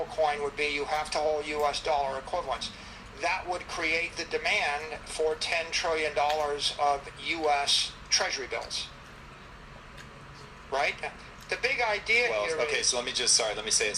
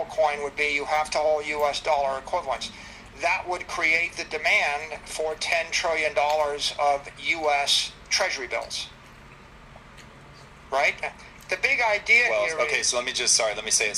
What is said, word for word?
coin would be you have to hold U S dollar equivalents. That would create the demand for ten trillion dollars of U S Treasury bills. Right? The big idea well, here okay, is... Okay, so let me just, sorry, let me say it